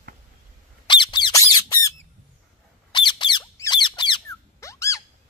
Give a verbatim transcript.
(no speech)